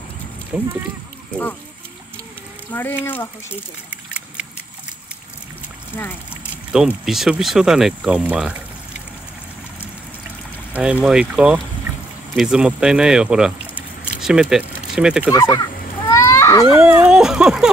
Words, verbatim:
どんぐり。うん。丸いのが欲しいけど。ない。どんびしょびしょだねっかお前。はい、もう行こう。水もったいないよ、ほら。閉めて閉めてください。おお